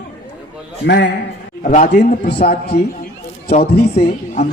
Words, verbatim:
मैं राजेंद्र प्रसाद जी चौधरी से